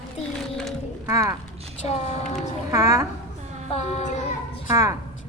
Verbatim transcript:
तीन, हाँ, चार, हाँ, पाँच, हाँ,